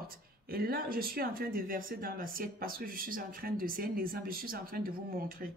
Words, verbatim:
Et là, je suis en train de verser dans l'assiette parce que je suis en train de, c'est un exemple, je suis en train de vous montrer.